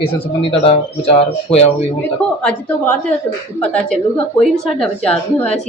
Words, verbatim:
ਇਸ ਸੰਬੰਧੀ ਤੁਹਾਡਾ ਵਿਚਾਰ ਹੋਇਆ ਹੋਵੇ ਹੁਣ ਤੱਕ? ਦੇਖੋ ਅੱਜ ਤੋਂ ਬਾਅਦ ਪਤਾ ਚੱਲੂਗਾ, ਕੋਈ ਵੀ ਸਾਡਾ ਵਿਚਾਰ ਨਹੀਂ ਹੋਇਆ।